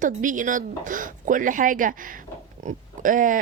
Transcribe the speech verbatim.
تطبيق ينظف كل حاجة. آه